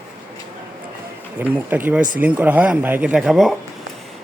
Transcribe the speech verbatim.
এর মুখটা কীভাবে সিলিং করা হয় আমি ভাইকে দেখাবো।